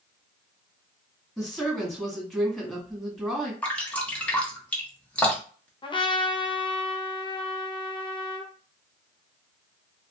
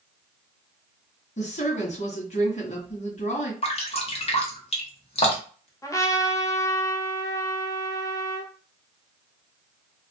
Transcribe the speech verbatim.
The servants wasn't drinking up in the drawing.